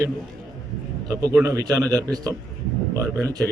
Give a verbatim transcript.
తప్పకుండా విచారణ జరిపిస్తాం, వారిపైన చర్య